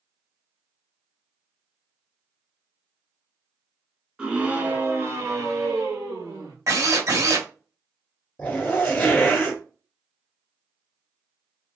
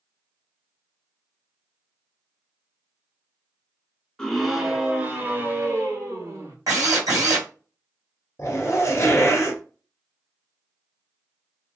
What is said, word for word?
(no speech)